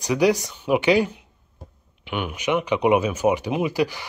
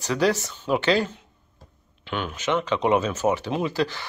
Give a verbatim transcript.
Mercedes, ok? Așa, că acolo avem foarte multe.